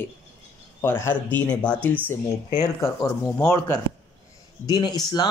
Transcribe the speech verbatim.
और हर दीन बातिल से मुँह फेर कर और मुँह मोड़ कर दीन इस्लाम